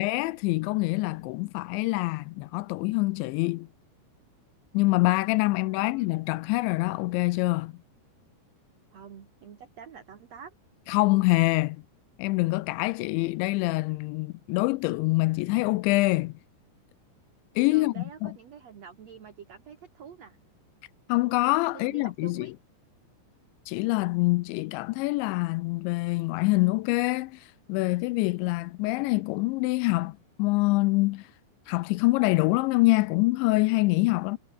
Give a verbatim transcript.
Bé thì có nghĩa là cũng phải là nhỏ tuổi hơn chị. Nhưng mà ba cái năm em đoán thì là trật hết rồi đó, ok chưa? Không, em chắc chắn là tám tám. Không hề. Em đừng có cãi chị, đây là đối tượng mà chị thấy ok. Ý là Rồi bé đó có những cái hành động gì mà chị cảm thấy thích thú nè? không có, Ví dụ ý như là là chị sweet. chỉ chỉ là chị cảm thấy là về ngoại hình ok, về cái việc là bé này cũng đi học, ờ, học thì không có đầy đủ lắm đâu nha, cũng hơi hay nghỉ học lắm.